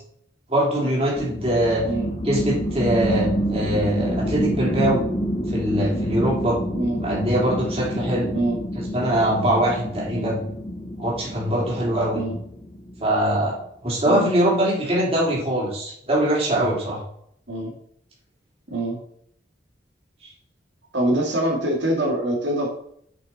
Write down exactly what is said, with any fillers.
برضه اليونايتد آه، كسبت آه، آه، اتلتيك بلباو في ال- في اليوروبا، مم. مأدية برضه بشكل حلو، مم. كسبانها أربعة واحد تقريبا. ماتش كان برضه حلو قوي. مم. فمستواها في اليوروبا ليج غير الدوري خالص، دوري وحشة قوي بصراحة. مم. مم. طب وده السبب ت- تقدر تقدر